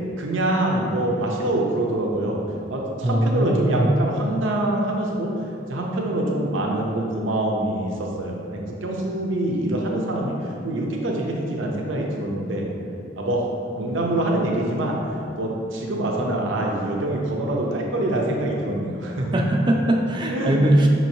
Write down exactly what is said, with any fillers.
그냥 뭐 마시라고 그러더라고요. 아 한편으로는 좀 어. 약간 황당하면서도 이제 한편으로는 좀 많은 고마움이 있었어요. 아니 국경수비 일을 하는 사람이 뭐 이렇게까지 해 주지라는 생각이 들었는데 아 뭐 농담으로 하는 얘기지만 뭐 지금 와서는 '아 이 여경이 번호라도 딸 걸.'이라는 생각이 들었네요. 아 근데